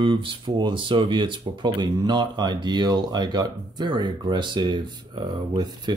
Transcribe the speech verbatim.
moves for the Soviets were probably not ideal. I got very aggressive uh, with